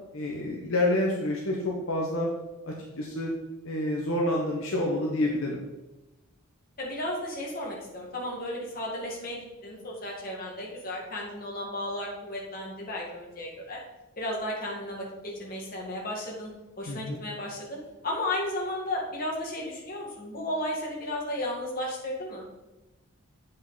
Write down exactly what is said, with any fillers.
Eee, ilerleyen süreçte çok fazla açıkçası, eee, zorlandığım bir şey olmadı diyebilirim. Ya, biraz da şeyi sormak istiyorum. Tamam, böyle bir sadeleşmeye gittin, sosyal çevrende güzel, kendine olan bağlar kuvvetlendi belki önceye göre. Biraz daha kendinle vakit geçirmeyi sevmeye başladın, Hı hoşuna hı. gitmeye başladı ama aynı zamanda biraz da şey düşünüyor musun? Bu olay seni biraz da yalnızlaştırdı mı?